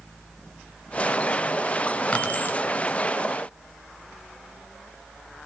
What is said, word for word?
(no speech)